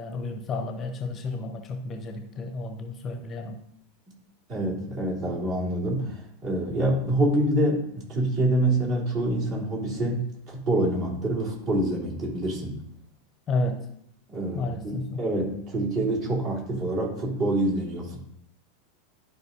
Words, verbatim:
Yani uyum sağlamaya çalışırım ama çok becerikli olduğumu söyleyemem. Evet, evet abi anladım. Ee, ya hobi bir de Türkiye'de mesela çoğu insan hobisi futbol oynamaktır ve futbol izlemektir bilirsin. Evet, Ee, maalesef öyle. evet, Türkiye'de çok aktif olarak futbol izleniyor.